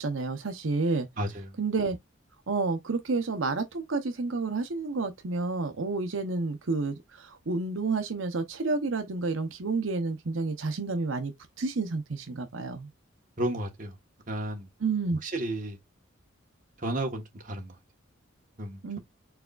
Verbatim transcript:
잖아요 사실. 맞아요. 근데 어 그렇게 해서 마라톤까지 생각을 하시는 것 같으면 어 이제는 그 운동하시면서 체력이라든가 이런 기본기에는 굉장히 자신감이 많이 붙으신 상태이신가 봐요. 그런 것 같아요. 그냥 음. 확실히 전하고는 좀 다른 것 같아요. 음 음. 좀